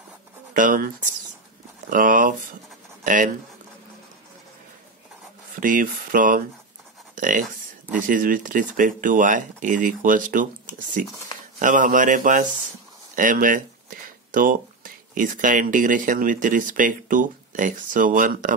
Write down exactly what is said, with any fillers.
terms of n free from x, this is with respect to y is equals to c। अब हमारे पास m है तो इसका integration with respect to x, so one